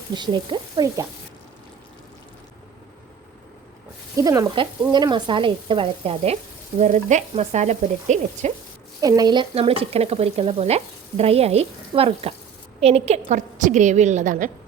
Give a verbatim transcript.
ഡിഷിലേക്ക് ഒഴിക്കാം. ഇത് നമുക്ക് ഇങ്ങനെ മസാല ഇട്ട് വഴറ്റാതെ വെറുതെ മസാല പുരട്ടി വെച്ച് എണ്ണയിൽ നമ്മൾ ചിക്കനൊക്കെ പൊരിക്കുന്ന പോലെ ഡ്രൈ ആയി വറുക്കാം. എനിക്ക് കുറച്ച് ഗ്രേവി ഉള്ളതാണ്